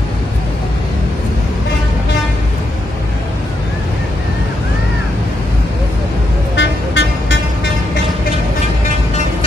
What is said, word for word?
(no speech)